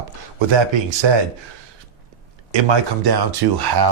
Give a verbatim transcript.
With that being said, it might come down to how